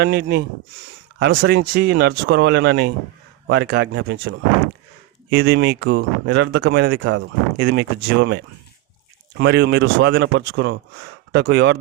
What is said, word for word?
అన్నిటిని అనుసరించి నడుచుకోవాలనని వారికి ఆజ్ఞాపించును. ఇది మీకు నిరర్ధకమైనది కాదు, ఇది మీకు జీవమే. మరియు మీరు స్వాధీనపరచుకున్నటకు యోర్దాను